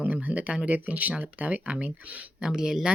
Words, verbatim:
உங்கள் மறந்துட்டாங்களுடைய ஃபங்க்ஷனால் தாவே அமீன். நம்முடைய எல்லா